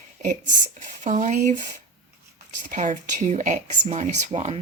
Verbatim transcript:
it's five to the power of two x minus one.